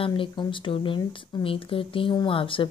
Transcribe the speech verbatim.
अस्सलाम वालेकुम स्टूडेंट्स, उम्मीद करती हूँ आप सब